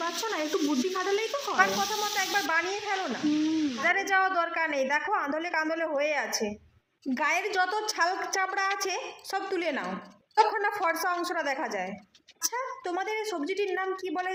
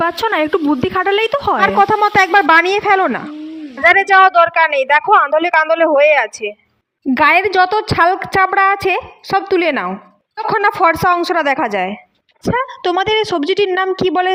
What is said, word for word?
পাচ্ছ না, একটু বুদ্ধি খাটালেই তো হয়। আর কথা মতো একবার বানিয়ে ফেলো না। বাজারে যাওয়া দরকার নেই, দেখো আঁদলে কাঁদলে হয়ে আছে। গায়ের যত ছাল চামড়া আছে সব তুলে নাও, তখন না ফর্সা অংশটা দেখা যায়। আচ্ছা তোমাদের এই সবজিটির নাম কি বলে